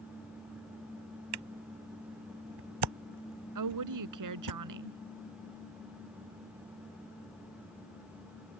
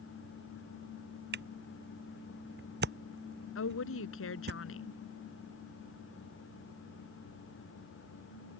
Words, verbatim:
Oh, what do you care, Johnny?